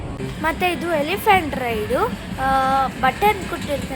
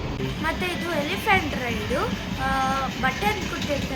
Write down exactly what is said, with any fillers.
ಮತ್ತು ಇದು elephant raid button ಕೊಟ್ಟಿರ್ತಾರೆ.